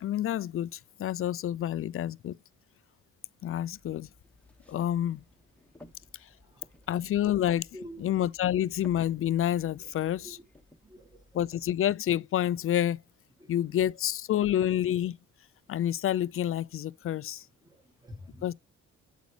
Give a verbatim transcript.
I mean, that's good. That's also valid. That's good. That's good. Um, I feel like immortality might be nice at first, but it will get to a point where you get so lonely and you start looking like it's a curse. Because